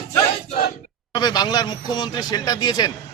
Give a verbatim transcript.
বাংলার মুখ্যমন্ত্রী শেল্টার দিয়েছেন,